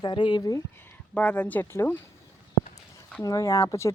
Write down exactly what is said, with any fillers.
సరే ఇవి బాదం చెట్లు, ఇంకో యాప చెట్టు.